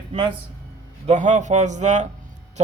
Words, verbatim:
etmez daha fazla